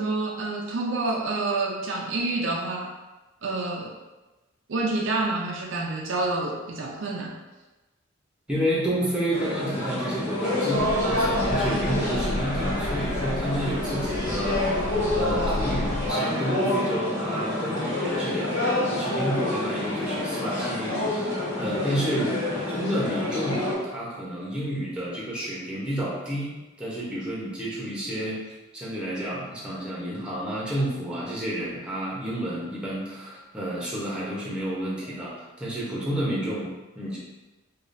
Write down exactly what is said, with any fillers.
说，呃，通过呃讲英语的话，呃，问题大吗？还是感觉交流比较困难？因为东非刚刚提到的这个自己的这些经济并不是很大，所以说他们有自己的一些呃母语，一些跟非洲啊，跟这个是两个是英语，还有一个就是斯瓦希里语。呃，但是普通的民众呢，他可能英语的这个水平比较低，但是比如说你接触一些相对来讲，像像银行啊、政府啊这些人，他英文一般呃说的还都是没有问题的。但是普通的民众，你